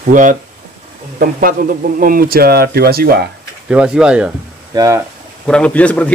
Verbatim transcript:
buat tempat untuk memuja Dewa Siwa. Dewa Siwa ya? Ya kurang lebihnya seperti